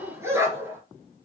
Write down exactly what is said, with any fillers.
(no speech)